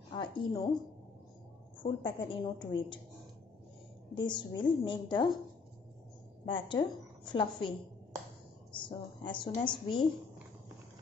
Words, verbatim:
uh, Eno, full packet Eno to it. This will make the batter fluffy. So as soon as we